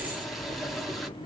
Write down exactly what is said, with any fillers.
(no speech)